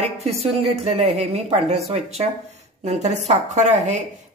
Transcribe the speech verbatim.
बारीक किसून घेतलेलं आहे मी पांढरं स्वच्छ. नंतर साखर आहे,